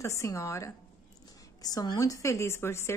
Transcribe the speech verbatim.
Senhora, que sou muito feliz por ser